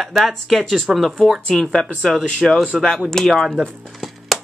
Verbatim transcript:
That sketch is from the fourteenth episode of the show, so that would be on the